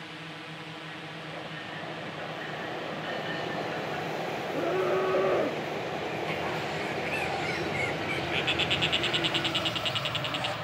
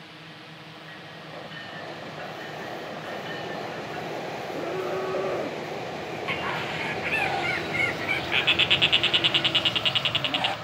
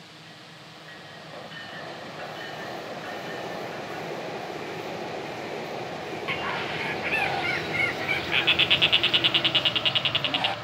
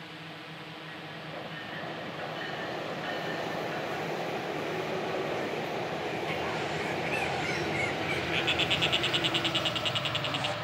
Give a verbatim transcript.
(no speech)